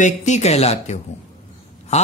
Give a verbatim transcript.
व्यक्ति कहलाते हो।